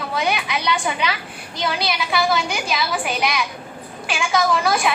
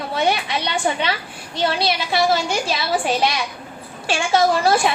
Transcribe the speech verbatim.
போது அல்லாஹ் சொல்றான், நீ ஒன்றும் எனக்காக வந்து தியாகம் செய்யல, எனக்காக ஒன்றும்